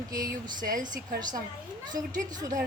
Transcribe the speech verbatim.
के युग शैल शिखर सम सुगठित सुधर